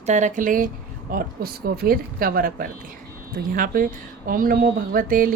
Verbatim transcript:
रख लें और उसको फिर कवर अप कर दें। तो यहाँ पे ओम नमो भगवते